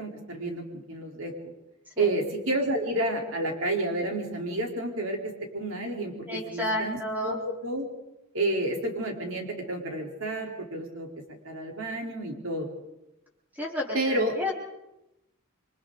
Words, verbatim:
tengo que estar viendo con quién los dejo. Sí. Eh, si quiero salir a a la calle a ver a mis amigas, tengo que ver que esté con alguien, porque si están Exacto. solo, eh, estoy con el pendiente que tengo que regresar, porque los tengo que sacar al baño y todo. Sí, es lo que te decía. Pero